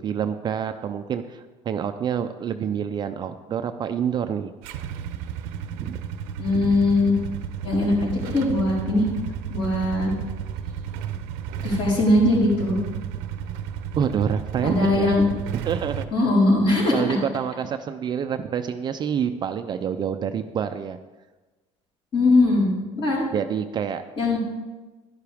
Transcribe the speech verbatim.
film kah, atau mungkin hangoutnya lebih milihan outdoor apa indoor nih? Hmm, yang enak aja deh buat ini, buat refreshing aja gitu. Waduh, refreshing. Ada yang oh. Kalau di Kota Makassar sendiri refreshingnya sih paling nggak jauh-jauh dari bar ya. Hmm, bar. Jadi kayak yang